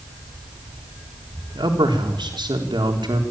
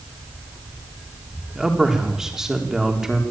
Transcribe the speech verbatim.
The upper house sat down